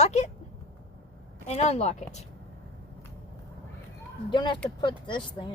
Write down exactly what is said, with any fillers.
Lock it and unlock it. You don't have to put this thing